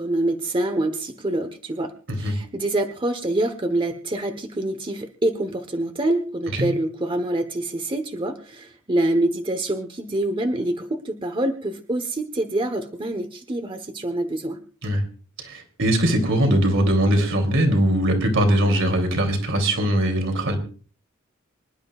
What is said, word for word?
comme un médecin ou un psychologue, tu vois. Mhm. Des approches d'ailleurs comme la thérapie cognitive et comportementale, qu'on Ok. appelle couramment la T C C, tu vois, la méditation guidée ou même les groupes de parole peuvent aussi t'aider à retrouver un équilibre hein, si tu en as besoin. Ouais. Et est-ce que c'est courant de devoir demander ce genre d'aide ou la plupart des gens gèrent avec la respiration et l'ancrage?